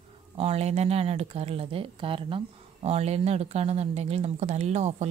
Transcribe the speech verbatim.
Online തന്നെയാണ് എടുക്കാറുള്ളത്. കാരണം ഓൺലൈനിൽ നിന്ന് എടുക്കുകയാണെന്നുണ്ടെങ്കിൽ നമുക്ക് നല്ല ഓഫർ